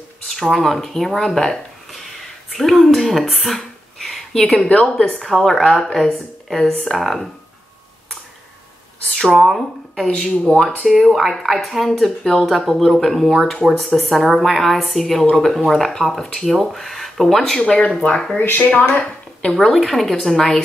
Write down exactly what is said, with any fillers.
strong on camera, but it's a little intense. You can build this color up as, as um, strong as you want to. I, I tend to build up a little bit more towards the center of my eyes so you get a little bit more of that pop of teal. But once you layer the blackberry shade on it, it really kind of gives a nice